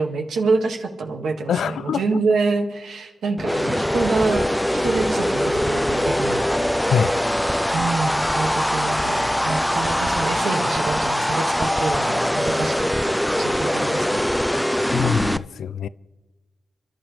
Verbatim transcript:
めっちゃ難しかったの覚えてますね。もう全然、なんか、人が一人ずつはい。うん、そういう時は、なかなかその エスイー の仕事を差別化っていうのが難しくて、ちょっとやりましたね。そうなんですよね。